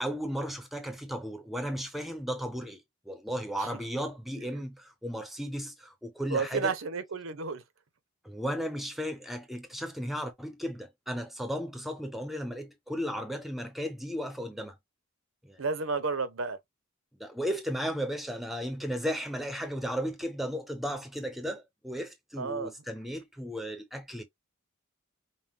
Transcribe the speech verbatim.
أول مرّة شُفتها كان في طابور، وأنا مش فاهم ده طابور إيه، والله وعربيات بي إم ومرسيدس وكل واقفين حاجة عشان إيه كل دول؟ وأنا مش فاهم اك اكتشفت إن هي عربية كبدة، أنا اتصدمت صدمة عمري لمّا لقيت كل العربيات الماركات دي واقفة قدّامها، يعني لازم أجرّب بقى. ده وقفت معاهم يا باشا، أنا يمكن أزاحم ألاقي حاجة ودي عربية كبدة نقطة ضعفي كده، كده، وقفت آه. واستنيت والأكل